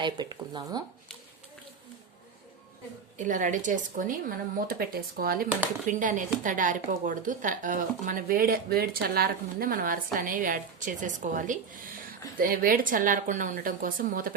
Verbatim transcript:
అయి పెట్టుకుందాము. ఇలా రెడీ చేసుకొని మనం మూత పెట్టేసుకోవాలి. మనకి పిండి అనేది తడి ఆరిపోకూడదు. మన వేడి వేడి చల్లారక ముందే మనం అరిసెలు అనేవి యాడ్ చేసేసుకోవాలి. వేడి చల్లారకుండా ఉండటం కోసం మూత